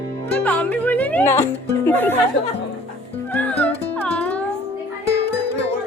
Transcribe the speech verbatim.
আমি বলিনি না